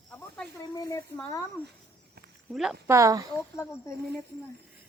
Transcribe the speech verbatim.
About like three minutes, ma'am. Wala pa. Off lang og three minutes na.